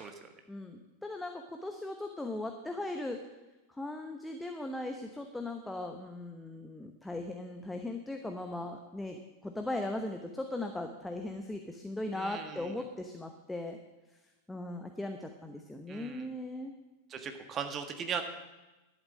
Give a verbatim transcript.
そうですよね。うん、ただなんか今年はちょっともう割って入る感じでもないし、ちょっとなんか、うん、大変大変というか、まあまあね、言葉選ばずに言うとちょっとなんか大変すぎてしんどいなって思ってしまって、うん、諦めちゃったんですよね。うん、じゃあ結構感情的には